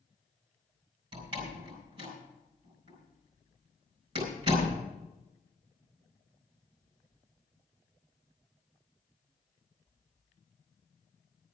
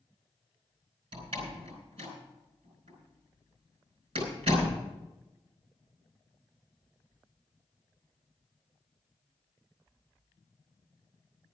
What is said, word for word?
(no speech)